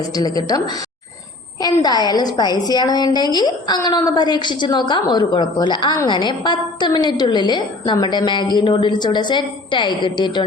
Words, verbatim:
ടേസ്റ്റിൽ കിട്ടും. എന്തായാലും സ്പൈസിയാണ് വേണ്ടെങ്കിൽ അങ്ങനെ ഒന്ന് പരീക്ഷിച്ച് നോക്കാം, ഒരു കുഴപ്പമില്ല. അങ്ങനെ പത്ത് മിനിറ്റുള്ളിൽ നമ്മുടെ മാഗി നൂഡിൽസ് ഇവിടെ സെറ്റായി കിട്ടിയിട്ടുണ്ട്.